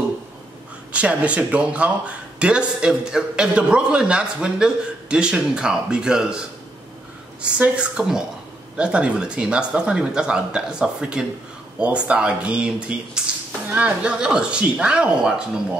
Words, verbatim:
championship don't count. This, if, if if the Brooklyn Nets win this, this shouldn't count because six. Come on, that's not even a team. That's that's not even that's a that's a freaking all-star game team. Ah, y'all was cheap. I don't watch no more.